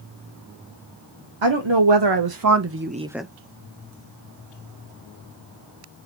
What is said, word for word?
I don't know whether I was fond of you even.